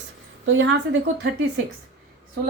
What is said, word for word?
तो यहाँ से देखो थर्टी सिक्स, सोलह